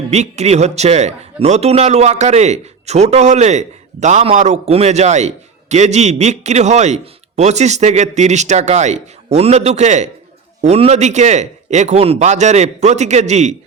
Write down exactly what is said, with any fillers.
বিক্রি হচ্ছে। নতুন আলু আকারে ছোট হলে দাম আরও কমে যায়, কেজি বিক্রি হয় পঁচিশ থেকে তিরিশ টাকায়। অন্যদিকে অন্যদিকে এখন বাজারে প্রতি কেজি